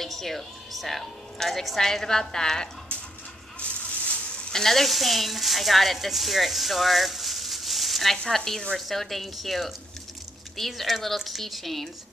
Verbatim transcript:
cute, so I was excited about that. Another thing I got at the Spirit store, and I thought these were so dang cute. These are little keychains.